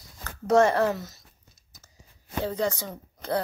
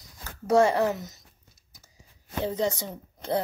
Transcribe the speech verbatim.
But, um, yeah, we got some, uh,